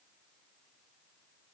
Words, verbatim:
(no speech)